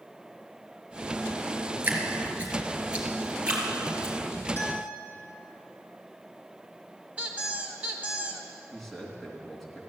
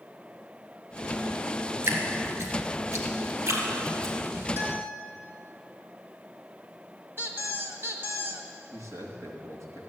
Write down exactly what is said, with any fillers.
He said they will.